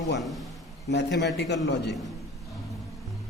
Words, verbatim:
One mathematical logic.